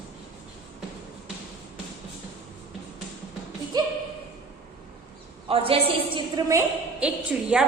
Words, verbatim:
ठीक है। और जैसे इस चित्र में एक चिड़िया